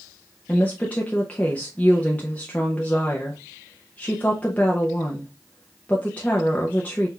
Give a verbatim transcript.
In this particular case, yielding to his strong desire, she thought the battle won, but the terror of retreat